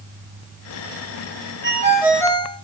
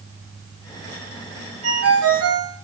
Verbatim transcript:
(no speech)